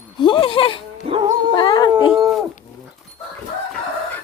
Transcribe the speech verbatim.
Papi.